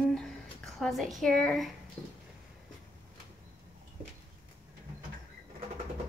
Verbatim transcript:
Closet here.